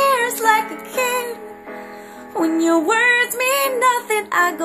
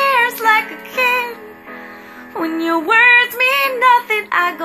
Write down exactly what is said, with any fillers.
Like a kid, when your words mean nothing, I go